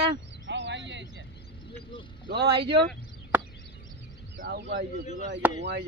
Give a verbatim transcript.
આઈ ગયો, આઈ ગયો, આઈ ગયો, હું આઈ